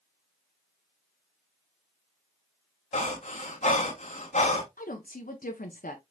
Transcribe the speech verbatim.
I don't see what difference that